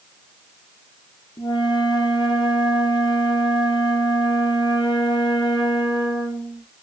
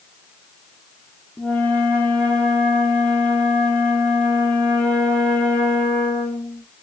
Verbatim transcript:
(no speech)